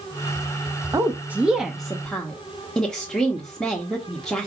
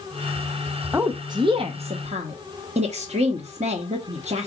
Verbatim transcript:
"Oh, dear!" said Polly, in extreme dismay, looking at Jasper.